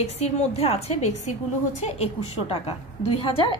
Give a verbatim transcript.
বেক্সির মধ্যে আছে, বেক্সিগুলো হচ্ছে একুশশো টাকা, দুই হাজার